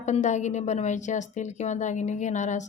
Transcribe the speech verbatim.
आपण दागिने बनवायचे असतील किंवा दागिने घेणार असाल